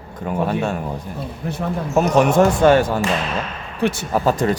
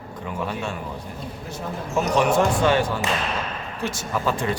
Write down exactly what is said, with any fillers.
그런 걸 한다는 거지. 어, 회수한다는 거. 그럼 건설사에서 한다는 거야? 그렇지. 아파트를